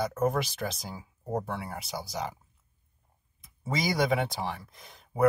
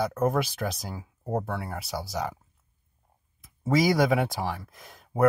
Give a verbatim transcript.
overstressing or burning ourselves out. We live in a time where